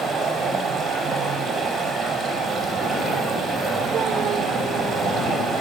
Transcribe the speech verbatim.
(no speech)